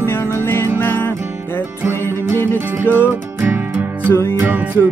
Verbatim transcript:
me on the landline about twenty minutes ago. So young, so